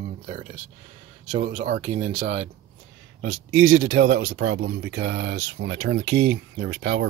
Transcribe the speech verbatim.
There it is. So it was arcing inside. It was easy to tell that was the problem because when I turned the key, there was power